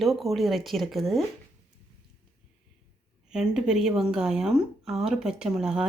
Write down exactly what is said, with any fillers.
kilo கோழி இறைச்சி இருக்குது, ரெண்டு பெரிய வெங்காயம், ஆறு பச்சை மிளகாய்,